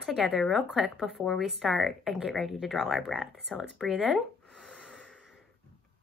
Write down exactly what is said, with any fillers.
together real quick before we start and get ready to draw our breath. So let's breathe in.